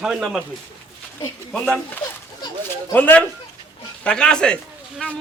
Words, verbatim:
স্বামীর নাম্বার কই? ফোন দেন, ফোন দেন। টাকা আছে?